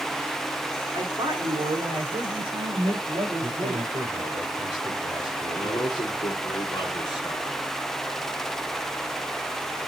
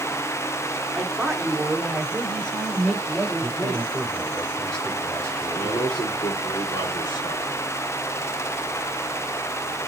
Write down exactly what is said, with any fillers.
I thought you were, and I heard you trying to make the others good. He also did very Rogers stuff.